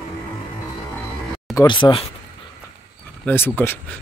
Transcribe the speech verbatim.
Corsa de azúcar.